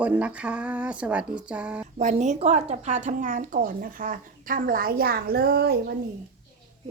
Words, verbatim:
คนนะคะสวัสดีจ้าวันนี้ก็จะพาทำงานก่อนนะคะทำหลายอย่างเลยวันนี้